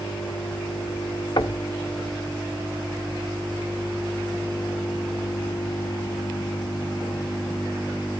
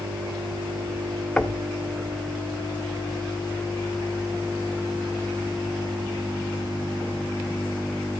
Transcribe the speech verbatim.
(no speech)